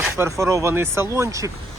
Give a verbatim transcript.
перфорований салончик,